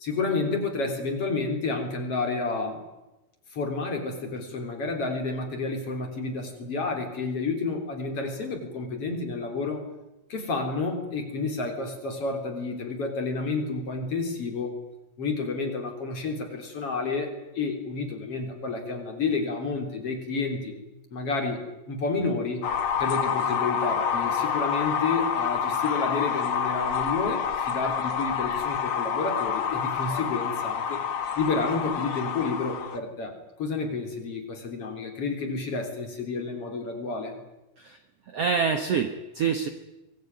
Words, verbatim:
Sicuramente potresti eventualmente anche andare a formare queste persone, magari a dargli dei materiali formativi da studiare che gli aiutino a diventare sempre più competenti nel lavoro che fanno e quindi sai questa sorta di, tra virgolette, "allenamento un po' intensivo", unito ovviamente a una conoscenza personale e unito ovviamente a quella che è una delega a monte dei clienti magari un po' minori, credo che potrebbe aiutarti sicuramente a gestire la delega in maniera migliore, fidarti di più di quelli che sono i tuoi collaboratori e di conseguenza anche liberare un po' più di tempo libero per te. Cosa ne pensi di questa dinamica? Credi che riusciresti a inserirla in modo graduale? Eh sì, sì, sì.